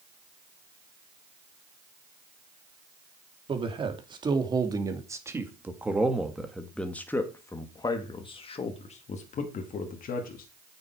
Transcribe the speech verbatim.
So the head, still holding in its teeth the koromo that had been stripped from Kwairyō's shoulders, was put before the judges.